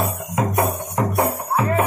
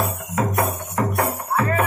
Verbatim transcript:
(no speech)